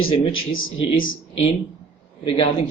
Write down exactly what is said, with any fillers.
in which he is, he is in regarding